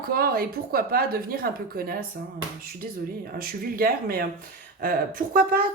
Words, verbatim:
encore, et pourquoi pas devenir un peu connasse, hein. Je suis désolée, hein, je suis vulgaire, mais euh, pourquoi pas